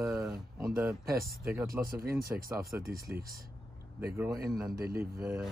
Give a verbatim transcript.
Uh, on the pests, they got lots of insects after these leaks. They grow in and they live uh,